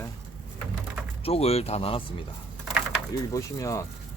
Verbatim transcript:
쪽을 다 나눴습니다. 여기 보시면